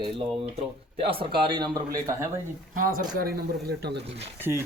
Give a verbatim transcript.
ਲਓ ਮਿੱਤਰੋ, ਤੇ ਆ ਸਰਕਾਰੀ ਨੰਬਰ ਪਲੇਟਾਂ ਹੈ ਬਾਈ ਜੀ? ਹਾਂ ਸਰਕਾਰੀ ਨੰਬਰ ਪਲੇਟਾਂ ਲੱਗੀਆਂ। ਠੀਕ